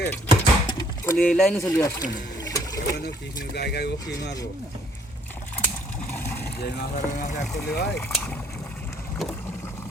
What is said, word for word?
বলি এই লাইনে চলে আসতো না কৃষ্ণ গায়ে গায়ে ও কি মারবো যে মাথার মাথা করলে হয়